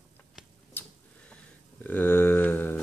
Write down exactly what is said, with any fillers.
Euh,